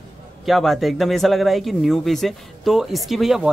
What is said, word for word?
क्या बात है, एकदम ऐसा लग रहा है कि न्यू पीस है। तो इसकी भैया